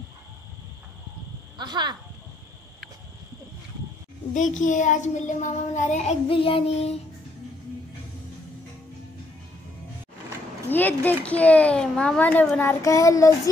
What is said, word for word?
देखिए आज मेरे मामा बना रहे हैं एग बिरयानी। ये देखिए मामा ने बना रखा है लजीज